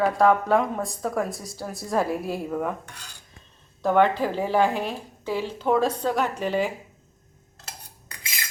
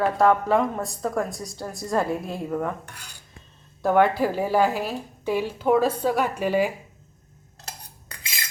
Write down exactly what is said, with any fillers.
आता आपला मस्त कन्सिस्टन्सी झालेली आहे बघा. तवा ठेवलेला आहे, तेल थोडंसं घातलेलं आहे.